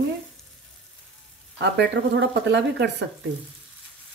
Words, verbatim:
आप बैटर को थोड़ा पतला भी कर सकते हो।